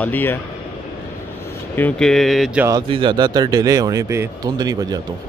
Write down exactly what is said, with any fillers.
खाली है क्योंकि जहाज़ भी ज़्यादातर डिले होने पे धुंध नहीं वजह तो